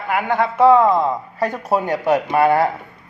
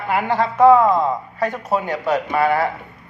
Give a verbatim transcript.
นั้นนะครับก็ให้ทุกคนเนี่ยเปิดมานะฮะ